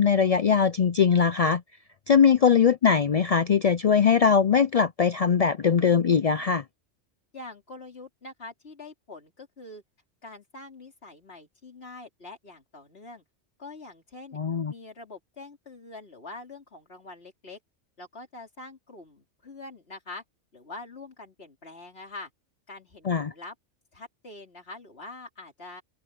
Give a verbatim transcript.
ในระยะยาวจริงๆล่ะคะจะมีกลยุทธ์ไหนไหมคะที่จะช่วยให้เราไม่กลับไปทำแบบเดิมๆอีกอะค่ะอย่างกลยุทธ์นะคะที่ได้ผลก็คือการสร้างนิสัยใหม่ที่ง่ายและอย่างต่อเนื่องก็อย่างเช่นอ๋อมีระบบแจ้งเตือนหรือว่าเรื่องของรางวัลเล็กๆแล้วก็จะสร้างกลุ่มเพื่อนนะคะหรือว่าร่วมกันเปลี่ยนแปลงอะค่ะการเห็นผลค่ะลัพธ์ชัดเจนนะคะหรือว่าอาจจะ